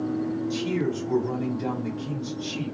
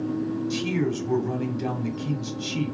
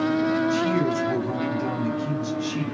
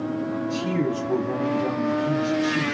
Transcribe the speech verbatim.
Tears were running down the king's cheeks.